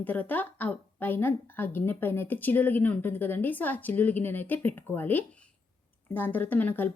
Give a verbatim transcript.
తర్వాత ఆ పైన ఆ గిన్నె పైన అయితే చిల్లుల గిన్నె ఉంటుంది కదండి, సో ఆ చిల్లుల గిన్నెనైతే పెట్టుకోవాలి. దాని తర్వాత మనం కలుపు